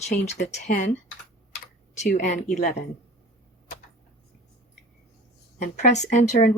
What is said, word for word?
change the ten to an eleven. And press enter and